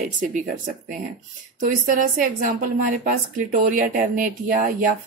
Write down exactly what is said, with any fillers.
से भी कर सकते हैं। तो इस तरह से एग्जाम्पल हमारे पास क्लिटोरिया टर्नेटिया या